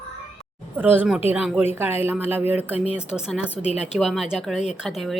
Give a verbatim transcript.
रोज मोठी रांगोळी काढायला मला वेळ कमी असतो. सणासुदीला किंवा माझ्याकडे एखाद्या वेळी